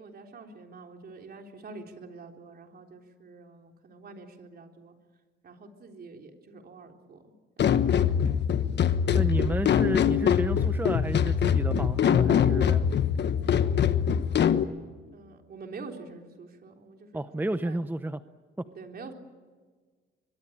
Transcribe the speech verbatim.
我在上学嘛，我就一般学校里吃的比较多，然后就是可能外面吃的比较多，然后自己也就是偶尔做。那你们是你是学生宿舍还是自己的房子还是？嗯，我们没有学生宿舍，我们就是哦，没有学生宿舍。对，没有。